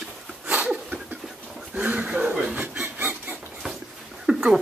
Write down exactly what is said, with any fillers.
Where are you going? Go